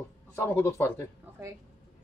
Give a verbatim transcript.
Samochód otwarty. Okej. Okay.